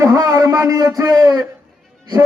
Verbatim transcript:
হার মানিয়েছে